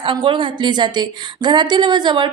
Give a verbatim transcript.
आंघोळ घातली जाते. घरातील व जवळ